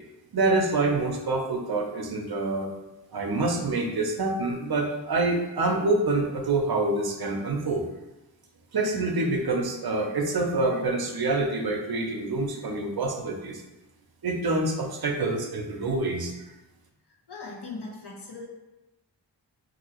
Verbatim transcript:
That is my most powerful thought, isn't uh, I must make this happen, but I am open to how this can unfold. Flexibility becomes uh, itself a balanced reality by creating rooms for new possibilities. It turns obstacles into doorways. Well, I think that flexible